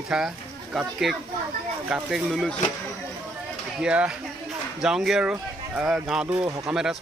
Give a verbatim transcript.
পিঠা cup cake cup cake লৈ লৈছোঁ এতিয়া যাওঁগৈ আৰু গাঁৱতো সকাম এটা